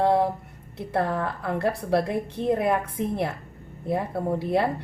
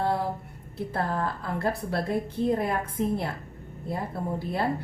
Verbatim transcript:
kita anggap sebagai key reaksinya, ya. Kemudian